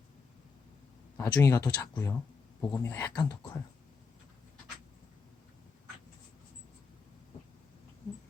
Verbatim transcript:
나중이가 더 작고요. 보거미가 약간 더 커요.